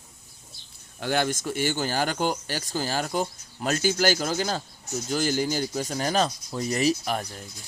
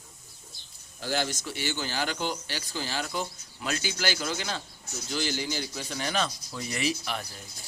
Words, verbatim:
अगर आप इसको ए को यहाँ रखो, एक्स को यहाँ रखो, मल्टीप्लाई करोगे ना, तो जो ये लीनियर इक्वेशन है ना वो यही आ जाएगी।